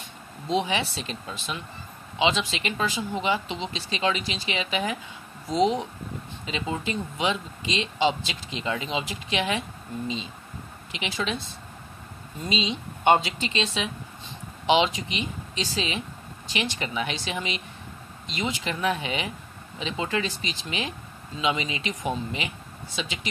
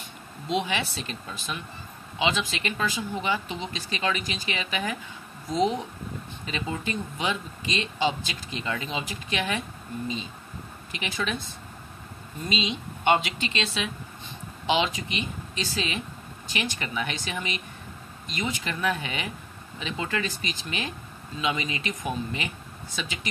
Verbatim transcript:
वो है second person. और जब सेकेंड पर्सन होगा तो वो किसके अकॉर्डिंग चेंज किया जाता है, वो रिपोर्टिंग वर्ब के ऑब्जेक्ट के अकॉर्डिंग। ऑब्जेक्ट क्या है, मी। ठीक है स्टूडेंट्स, मी ऑब्जेक्टिव केस है और चूंकि इसे चेंज करना है, इसे हमें यूज करना है रिपोर्टेड स्पीच में नॉमिनेटिव फॉर्म में, सब्जेक्टिव